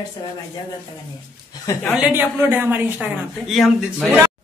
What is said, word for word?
भाई जल्द तक आलिए ऑलरेडी अपलोड है हमारे इंस्टाग्राम पे। ये हम